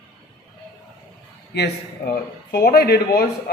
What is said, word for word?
Yes, uh, so what I did was